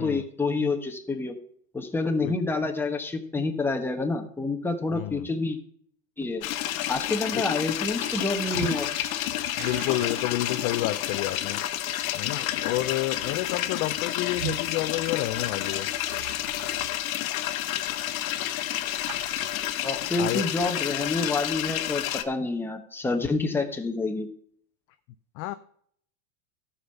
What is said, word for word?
वो एक दो ही हो जिसपे भी हो, उस पे अगर नहीं डाला जाएगा, शिफ्ट नहीं कराया जाएगा ना, तो उनका थोड़ा फ्यूचर भी है। आज के टाइम पे आई आई टी में तो जॉब नहीं है। बिल्कुल, ये तो बिल्कुल सही बात करी आपने, है ना। और मेरे हिसाब से डॉक्टर की ये सही जॉब है, ये रहने वाली है। डॉक्टर की जॉब रहने वाली है तो पता नहीं यार, सर्जन की साइड चली जाएगी। हाँ